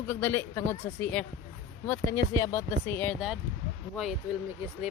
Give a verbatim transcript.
Kagdali tungod sa C R. What can you say about the C R, Dad? Why it will make you sleep?